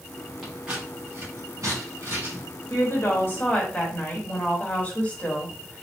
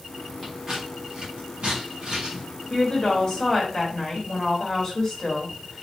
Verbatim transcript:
Here the dolls saw it that night when all the house was still,